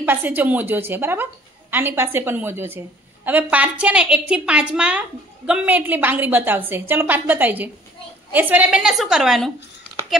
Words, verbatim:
પાસે જો મોજો છે બરાબર, આની પાસે પણ મોજો છે। હવે પાંચ છે ને એક થી પાંચ માં ગમે એટલી બાંગડી બતાવશે। ચલો પાંચ બતાવી છે। ઐશ્વર્યાબેન ને શું કરવાનું કે